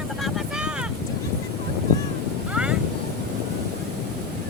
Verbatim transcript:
Mababasa! Ha?